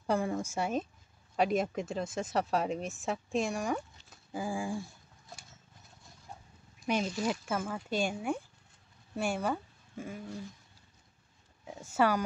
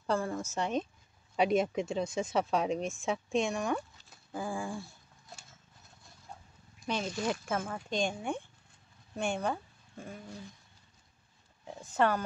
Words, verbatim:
පමණ උසයි. අඩියක් විතර උස සෆාරි විස්සක් තියෙනවා. මේ විදිහට තමයි තියෙන්නේ. මේවා සාම